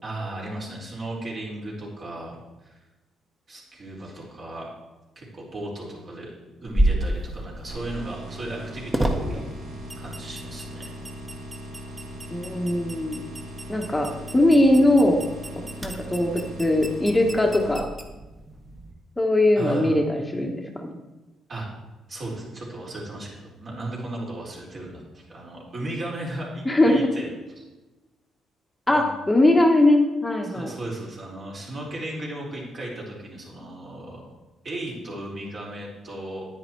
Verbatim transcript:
ああ、ありましたね。スノーケリングとか、スキューバとか、結構ボートとかで海出たりとか、なんかそういうのが、そういうアクティビティが多い感じしますね。うん。なんか、海の、なんか動物、イルカとか、そういうの見れたりするんですかね。あ、そうですね。ちょっと忘れてましたけど、な、なんでこんなこと忘れてるんだっていうか、あの、ウミガメがいっぱいいて、あ、ウミガメね。はいそうそうです、そうです。あの、シュノーケリングに僕一回行った時に、その、エイとウミガメと、